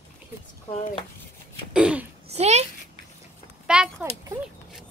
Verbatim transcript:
Kids' clothes. See? Bad clothes. Come here.